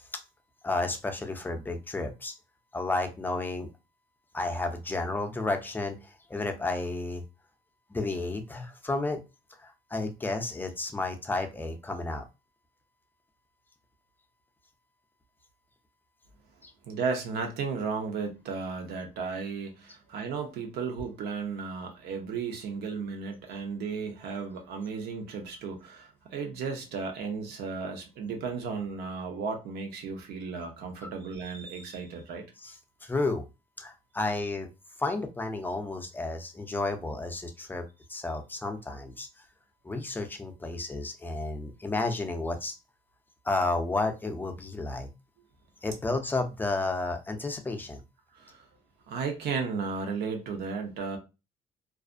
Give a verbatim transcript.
uh, especially for big trips. I like knowing I have a general direction, even if I deviate from it. I guess it's my type A coming out. There's nothing wrong with uh, that. I I know people who plan uh, every single minute and they have amazing trips too. It just uh, ends uh, s- depends on uh, what makes you feel uh, comfortable and excited, right? True. I find the planning almost as enjoyable as the trip itself sometimes. Researching places and imagining what's uh, what it will be like. It builds up the anticipation. I can uh, relate to that. Uh,